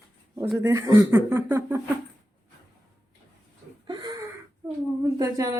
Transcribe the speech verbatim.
ওষুধে তো